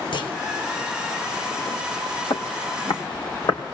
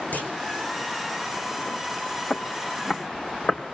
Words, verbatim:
(no speech)